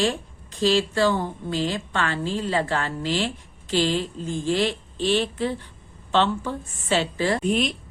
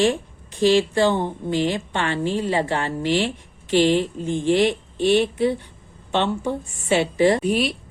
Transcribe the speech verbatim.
खेतों में पानी लगाने के लिए एक पंप सेट भी